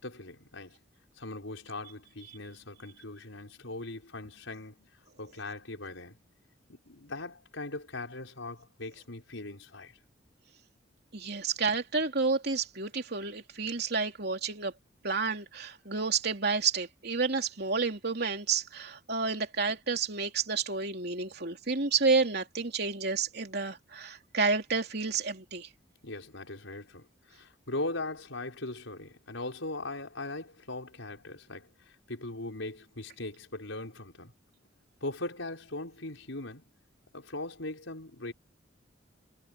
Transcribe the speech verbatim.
the film. Like someone who start with weakness or confusion and slowly find strength or clarity by then. That kind of character arc makes me feel inspired. Yes, character growth is beautiful. It feels like watching a plant grow step by step. Even a small improvements uh, in the characters makes the story meaningful. Films where nothing changes, if the character feels empty. Yes, that is very true. Growth adds life to the story. And also, I, I like flawed characters, like people who make mistakes but learn from them. Perfect characters don't feel human. Uh, flaws make them real.